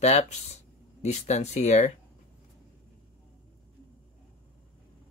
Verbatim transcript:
steps distance here.